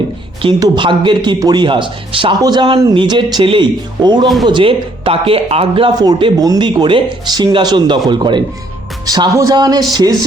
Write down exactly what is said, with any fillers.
কিন্তু ভাগ্যের কি পরিহাস, শাহজাহান নিজের ছেলেই ঔরঙ্গজেব তাকে আগ্রা ফোর্টে বন্দি করে সিংহাসন দখল করেন। শাহজাহানের শেষ